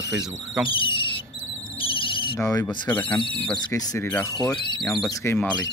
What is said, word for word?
فیسبوک کەم داوای بەچکە دەکەن بەچکەی سریلاخۆر یان بەچکەی ماڵی